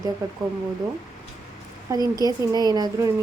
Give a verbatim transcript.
ಕಟ್ಕೊಬೋದು. ಅದು in case ಇನ್ನೂ ಏನಾದರೂ ನಿಮಗೆ